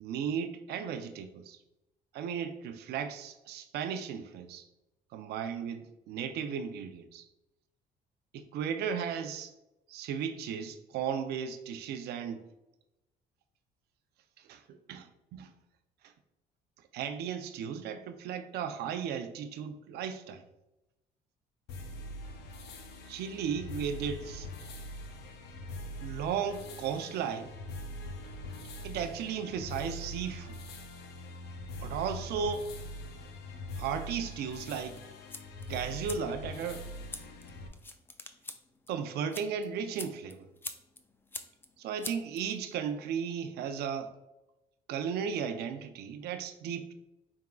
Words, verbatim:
meat, and vegetables. I mean, it reflects Spanish influence combined with native ingredients. Ecuador has ceviches, corn-based dishes, and Andean stews that reflect a high-altitude lifestyle. Chile, with its long coastline, it actually emphasizes seafood, but also hearty stews like cazuela that are comforting and rich in flavor. So I think each country has a culinary identity that's deep